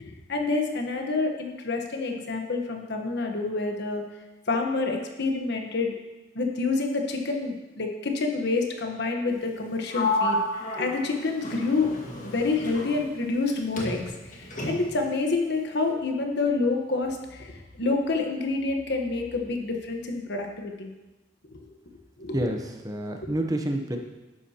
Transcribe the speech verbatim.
And there's another interesting example from Tamil Nadu where the farmer experimented with using the chicken, like kitchen waste combined with the commercial feed. And the chickens grew very healthy and produced more eggs. And it's amazing like how even the low cost local ingredient can make a big difference in productivity. Yes, uh, nutrition play.